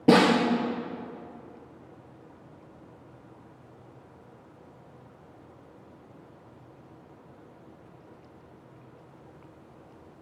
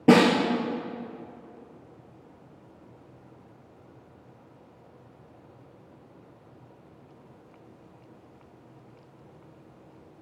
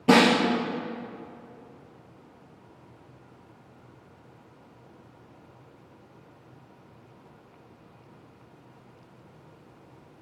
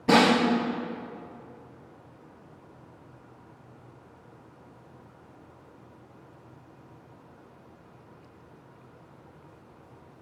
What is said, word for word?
(no speech)